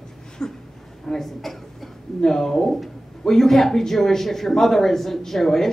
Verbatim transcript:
And I said, no. Well, you can't be Jewish if your mother isn't Jewish.